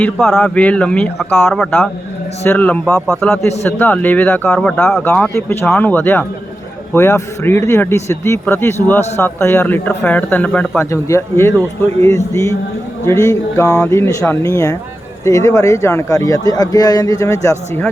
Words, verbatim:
ਸਰੀਰ ਭਾਰਾ, ਵੇਲ ਲੰਮੀ, ਆਕਾਰ ਵੱਡਾ, ਸਿਰ ਲੰਬਾ ਪਤਲਾ ਤੇ ਸਿੱਧਾ, ਲੇਵੇ ਦਾ ਆਕਾਰ ਵੱਡਾ, ਅਗਾਂਹ ਤੇ ਪਛਾਣ ਨੂੰ ਵਧਿਆ ਹੋਇਆ, ਰੀੜ੍ਹ ਦੀ ਹੱਡੀ ਸਿੱਧੀ, ਪ੍ਰਤੀ ਸੂਆ ਸੱਤ ਹਜ਼ਾਰ ਲੀਟਰ, ਫੈਟ ਤਿੰਨ ਪੁਆਇੰਟ ਪੰਜ ਹੁੰਦੀ ਹੈ। ਇਹ ਦੋਸਤੋ ਇਸ ਦੀ ਜਿਹੜੀ ਗਾਂ ਦੀ ਨਿਸ਼ਾਨੀ ਹੈ ਤੇ ਇਹਦੇ ਬਾਰੇ ਇਹ ਜਾਣਕਾਰੀ ਹੈ। ਤੇ ਅੱਗੇ ਆ ਜਾਂਦੀ ਜਿਵੇਂ ਜਰਸੀ ਹੈ ਨਾ,